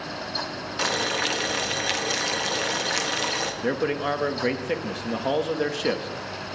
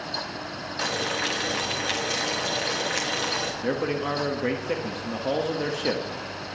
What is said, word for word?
They're putting armor of great thickness in the hulls of their ships,